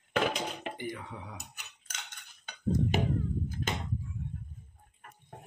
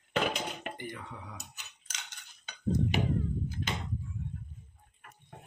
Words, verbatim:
Iya.